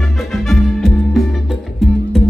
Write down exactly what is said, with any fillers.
(no speech)